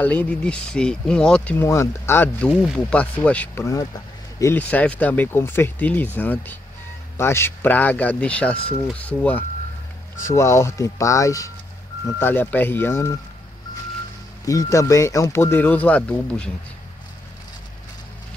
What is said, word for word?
Além de ser um ótimo adubo para suas plantas, ele serve também como fertilizante para as pragas, deixar sua, sua, sua horta em paz, não tá lhe aperreando. E também é um poderoso adubo, gente.